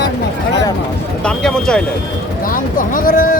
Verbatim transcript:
দাম কেমন চাইলে? দাম তো আমাদের